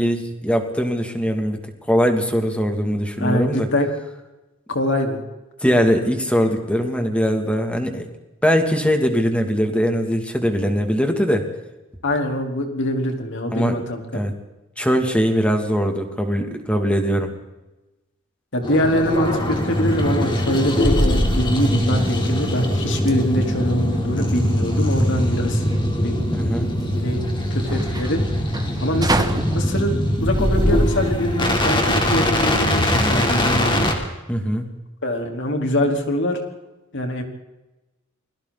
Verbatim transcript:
İyi yaptığımı düşünüyorum. Bir tık kolay bir soru sorduğumu Yani düşünüyorum da. cidden kolaydı. Diğer ilk sorduklarım hani biraz daha hani belki şey de bilinebilirdi, en az ilçe de bilinebilirdi de. Aynen o bu- bilebilirdim ya. O bilmiyor Ama tabii tabii. evet, çöl şeyi biraz zordu, kabul kabul ediyorum. Ya diğerlerine mantık yürütebilirdim ama şöyle direkt o bilgiyi bunlar bekledi. Ben hiçbirinde çöl olduğunu bilmiyordum. Oradan biraz Hı hı. beni kötü etkiledi. Ama Mısır, Mısır'ın uzak olduğunu biliyorum. Sadece bilmiyorum. Hı hı. Yani ama güzeldi sorular. Yani